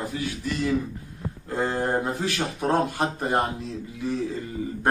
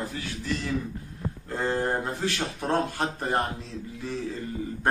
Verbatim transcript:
مفيش دين، مفيش احترام حتى يعني للبنات.